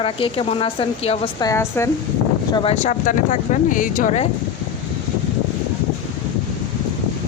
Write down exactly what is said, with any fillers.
আপনারা কে কেমন আছেন, কি অবস্থায় আছেন? সবাই সাবধানে থাকবেন এই ঝড়ে।